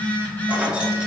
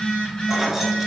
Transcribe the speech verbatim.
(no speech)